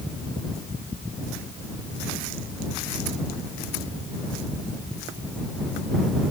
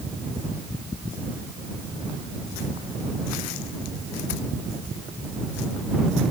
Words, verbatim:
(no speech)